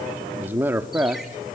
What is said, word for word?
As a matter of fact,